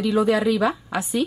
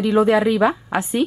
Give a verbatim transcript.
Hilo de arriba, así.